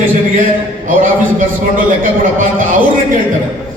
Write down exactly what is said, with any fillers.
ಅವರ ಆಫೀಸ್ ಕರ್ಸ್ಕೊಂಡು ಲೆಕ್ಕ ಕೊಡಪ್ಪ ಅಂತ ಅವ್ರನ್ನ ಕೇಳ್ತಾರೆ.